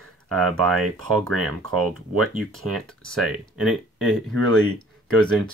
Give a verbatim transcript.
uh, by Paul Graham called What You Can't Say. And it, it really goes into